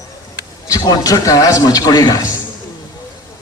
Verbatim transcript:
te contratarás, mas colegas.